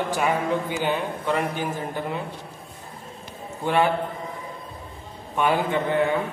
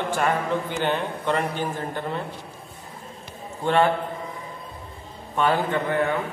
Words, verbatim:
चाय हम लोग पी रहे हैं क्वारंटीन सेंटर में, पूरा पालन कर रहे हैं हम।